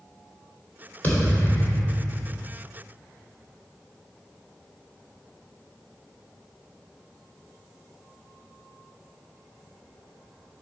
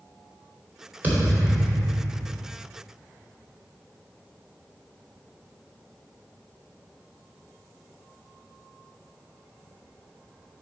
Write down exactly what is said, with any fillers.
(no speech)